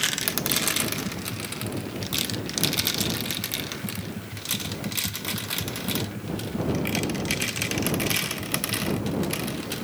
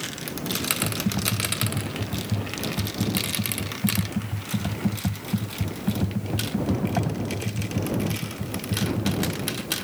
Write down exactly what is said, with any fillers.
(no speech)